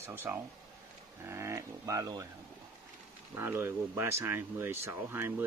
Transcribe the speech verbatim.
sáu sáu. Đấy, bộ ba lồi. Ba lồi gồm ba size mười sáu, hai mươi.